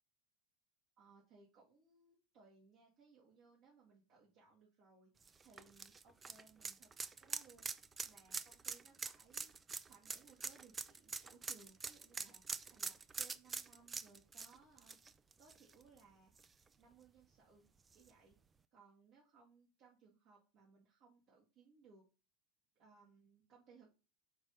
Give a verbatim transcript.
Ờ, thì cũng tùy nha, thí dụ như nếu mà mình tự chọn được rồi thì ô kê, mình thực cái đó luôn, là công ty nó phải thỏa mãn một số điều kiện của trường. Ví dụ như là thành lập trên năm năm rồi có, ơ, tối thiểu là năm mươi nhân sự, kiểu vậy. Còn nếu không, trong trường hợp mà mình không tự kiếm được, ờm, công ty thực